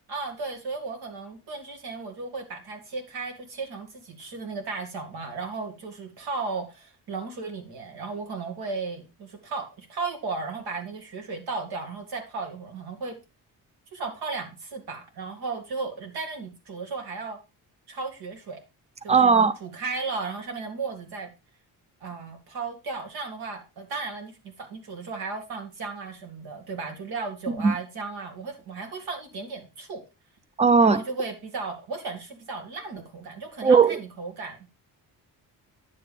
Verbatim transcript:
啊，对，所以我可能炖之前我就会把它切开，就切成自己吃的那个大小嘛，然后就是泡冷水里面，然后我可能会就是泡泡一会儿，然后把那个血水倒掉，然后再泡一会儿，可能会至少泡两次吧，然后最后，但是你煮的时候还要焯血水，就是你哦煮开了，然后上面的沫子再啊、抛掉，这样的话，呃，当然了，你你放你煮的时候还要放姜啊什么的，对吧？就料酒嗯啊、姜啊，我会我还会放一点点醋，然后哦，就会比较，我喜欢吃比较烂的口感，就可能要看我你口感。